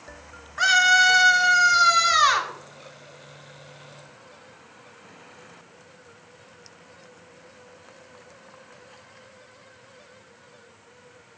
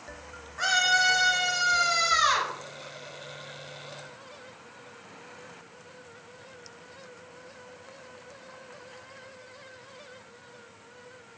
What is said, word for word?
(no speech)